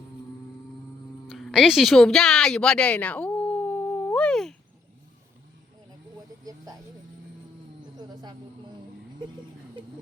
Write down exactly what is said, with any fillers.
อันนี้สิสูบยาอยู่บ่เด้นะโอ้ย